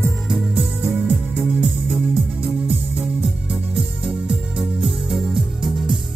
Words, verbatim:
(no speech)